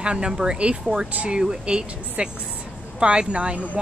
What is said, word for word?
Number A four two eight six five nine one.